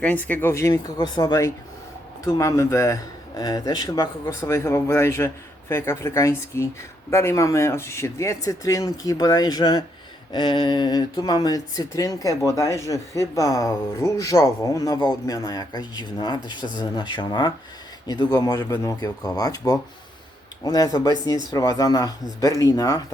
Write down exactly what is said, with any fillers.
Krańskiego w ziemi kokosowej. Tu mamy we e, też chyba kokosowej, chyba bodajże fejek afrykański. Dalej mamy oczywiście dwie cytrynki bodajże. E, tu mamy cytrynkę bodajże chyba różową, nowa odmiana jakaś dziwna, też przez nasiona. Niedługo może będą kiełkować, bo ona jest obecnie sprowadzana z Berlina.